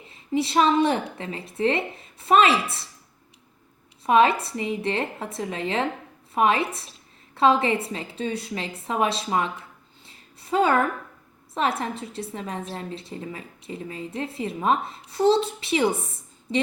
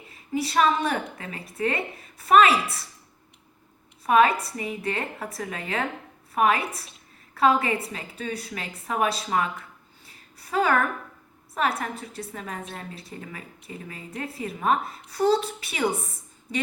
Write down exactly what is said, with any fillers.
nişanlı demekti. Fight. Fight neydi? Hatırlayın. Fight, kavga etmek, dövüşmek, savaşmak. Firm, zaten Türkçesine benzeyen bir kelime kelimeydi. Firma. Food pills.